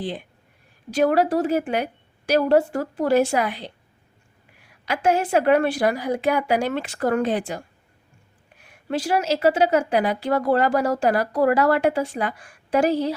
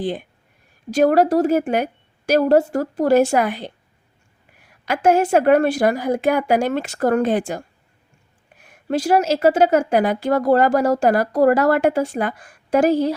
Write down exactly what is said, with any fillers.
आहे. जेवढं दूध घेतलंय तेवढंच दूध पुरेसं आहे. आता हे सगळं मिश्रण हलक्या हाताने मिक्स करून घ्यायचं. मिश्रण एकत्र करताना किंवा गोळा बनवताना कोरडा वाटत असला तरीही